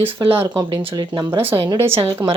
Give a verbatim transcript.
யூஸ்ஃபுல்லாக இருக்கும் அப்படின்னு சொல்லிட்டு நம்புகிறேன். ஸோ என்னுடைய சேனலுக்கு